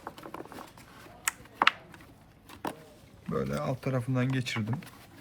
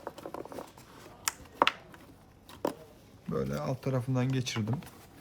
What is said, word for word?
Böyle alt tarafından geçirdim.